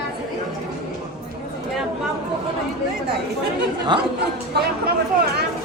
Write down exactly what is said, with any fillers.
Ha?